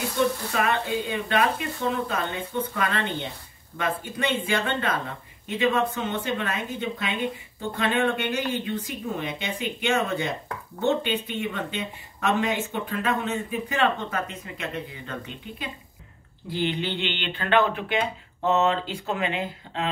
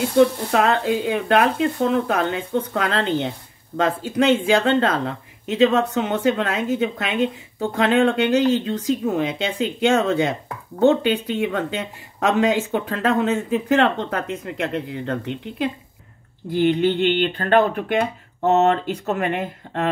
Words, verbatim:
इसको उतार डाल के फ़ौरन उतारना, इसको सुखाना नहीं है, बस इतना ही, ज़्यादा नहीं डालना। ये जब आप समोसे बनाएंगे, जब खाएंगे तो खाने वाले कहेंगे ये जूसी क्यों है, कैसे, क्या वजह है। बहुत टेस्टी ये बनते हैं। अब मैं इसको ठंडा होने देती हूँ, फिर आपको बताती हूँ इसमें क्या क्या चीज़ें डलती है। ठीक है जी, लीजिए ये ठंडा हो चुका है और इसको मैंने